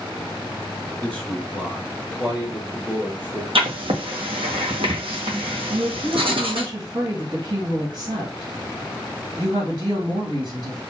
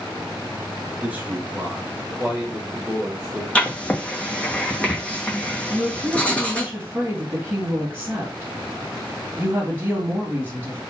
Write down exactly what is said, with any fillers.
This replied quite with the boy's face. You appear to be much afraid that the king will accept. You have a deal more reason to